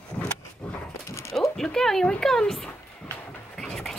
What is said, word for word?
Oh, look out, here he comes.